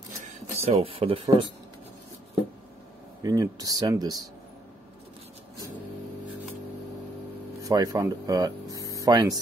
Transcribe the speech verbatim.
So for the first, you need to send this five hundred uh, fine